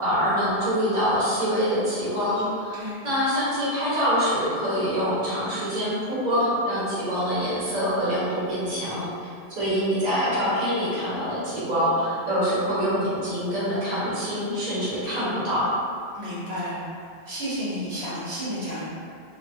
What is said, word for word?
反而能注意到细微的极光。那相机拍照时，可以用长时间曝光，让极光的颜色和亮度变强。所以你在照片里看到的极光，有时候用眼睛根本看不清，甚至看不到。明白了，谢谢你详细的讲解。